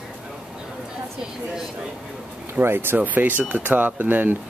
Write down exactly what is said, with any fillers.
Right, so face at the top and then